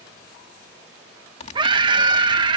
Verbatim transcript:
(no speech)